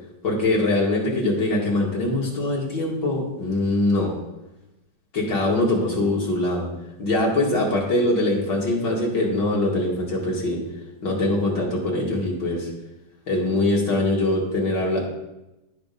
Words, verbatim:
Porque realmente que yo te diga que mantenemos todo el tiempo, no. Que cada uno tomó su, su lado. Ya pues aparte de los de la infancia, infancia, que no, los de la infancia pues sí, no tengo contacto con ellos y pues es muy extraño yo tener habla.